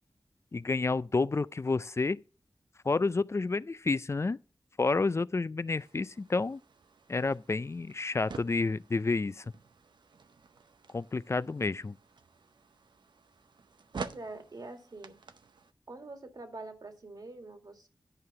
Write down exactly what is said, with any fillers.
e ganhar o dobro que você, fora os outros benefícios, né? Fora os outros benefícios, então era bem chato de, de ver isso. Complicado mesmo. Pois é, e assim, quando você trabalha para si mesmo, você